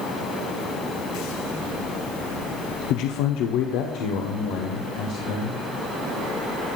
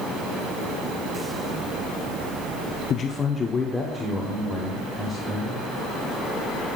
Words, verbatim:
Could you find your way back to your own land? Asked Mary.